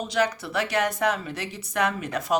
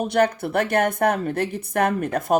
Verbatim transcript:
olacaktı da gelsem mi de gitsem mi de falan.